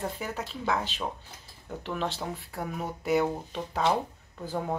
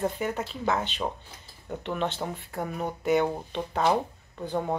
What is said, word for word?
A feira tá aqui embaixo, ó. Eu tô, nós estamos ficando no hotel Total, depois eu mostro.